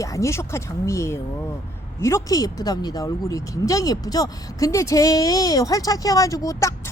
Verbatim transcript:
아니쇼카 장미예요. 이렇게 예쁘답니다. 얼굴이 굉장히 예쁘죠. 근데 제 활착해가지고 딱